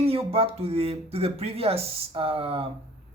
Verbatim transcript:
you back to the to the previous uh,